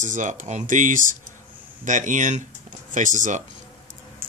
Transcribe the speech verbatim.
faces up. On these, that end faces up.